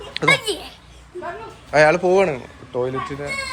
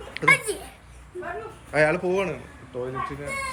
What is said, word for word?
അയാൾ പോവാണ് ടോയ്ലറ്റിന്